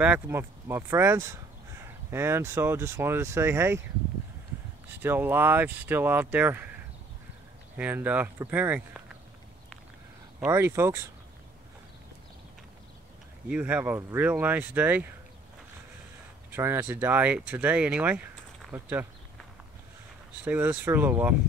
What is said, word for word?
Back with my, my friends, and so just wanted to say, hey, still alive, still out there, and uh, preparing. Alrighty, folks, you have a real nice day. Try not to die today anyway, but uh, stay with us for a little while.